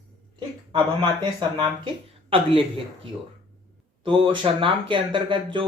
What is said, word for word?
ठीक, अब हम आते हैं सर्वनाम के अगले भेद की ओर। तो सर्वनाम के अंतर्गत जो